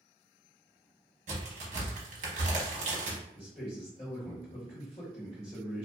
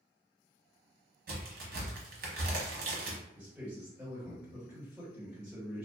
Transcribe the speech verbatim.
This space is eloquent of conflicting considerations.